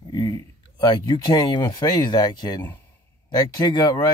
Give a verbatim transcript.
You, like, you can't even phase that kid. That kid got right.